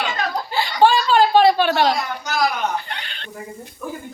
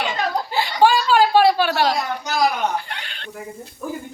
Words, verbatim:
পরে পরে পরে পরে দাঁড়া।